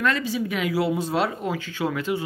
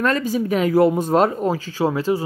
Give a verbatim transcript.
Deməli bizim bir dənə yolumuz var, on iki kilometr uzun.